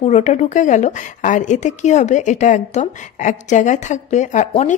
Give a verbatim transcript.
পুরোটা ঢুকে গেল। আর এতে কি হবে, এটা একদম এক জায়গায় থাকবে আর অনেক